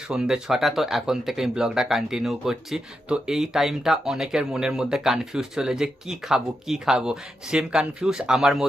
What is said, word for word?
সন্ধ্যে ছটা। তো এখন থেকে আমি ব্লগটা কন্টিনিউ করছি। তো এই টাইমটা অনেকের মনের মধ্যে কনফিউজ চলে যে কি খাবো কি খাবো, সেম কনফিউজ আমার মধ্যে